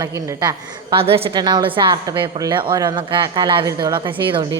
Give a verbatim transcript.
ഒക്കെ ഉണ്ട് കേട്ടോ. അപ്പം അത് വെച്ചിട്ടാണ് അവൾ ചാർട്ട് പേപ്പറിൽ ഓരോന്നൊക്കെ കലാവിരുദ്ധകളൊക്കെ ചെയ്തുകൊണ്ടിരിക്കുന്നത്.